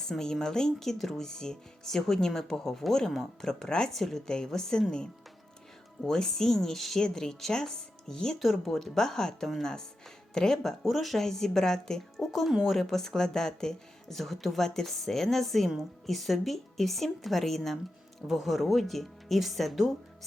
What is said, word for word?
Мої маленькі друзі, сьогодні ми поговоримо про працю людей восени. У осінній щедрий час є турбот багато в нас. Треба урожай зібрати, у комори поскладати, зготувати все на зиму і собі, і всім тваринам. В огороді і в саду